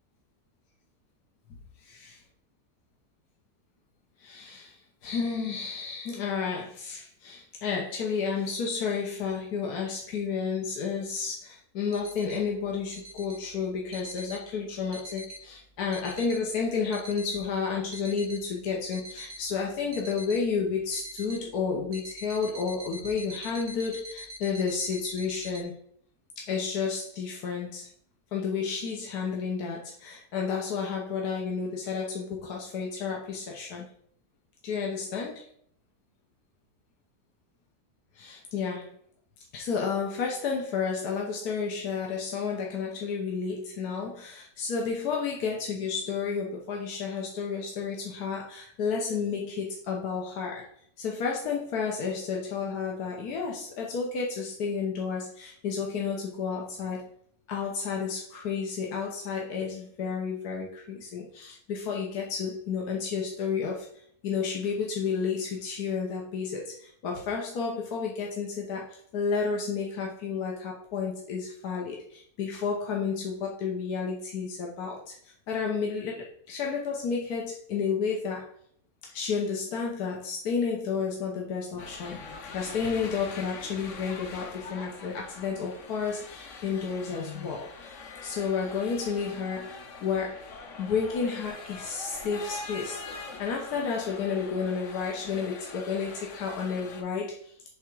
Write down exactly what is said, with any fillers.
All right. Actually, I'm so sorry for your experience. It's nothing anybody should go through because it's actually traumatic. And I think the same thing happened to her and she was unable to get in. So I think the way you withstood or withheld or the way you handled the, the situation is just different from the way she's handling that. And that's why her brother, you know, decided to book us for a therapy session. Do you understand? Yeah. So, um, first and first, I like the story you shared as someone that can actually relate now. So, before we get to your story or before you share her story or story to her, let's make it about her. So, first and first is to tell her that yes, it's okay to stay indoors, it's okay not to go outside. Outside is crazy, outside is very, very crazy. Before you get to, you know, into your story of, you know, she'll be able to relate with you on that basis. But first off, before we get into that, let us make her feel like her point is valid before coming to what the reality is about. Let her make, let, shall let us make it in a way that she understands that staying indoor is not the best option. That staying indoor can actually bring about different accident, accident occurs indoors as well. So we're going to need her. We're bringing her a safe space. And after that, we're going to be going on a ride. She's going to be, we're going to take her on a ride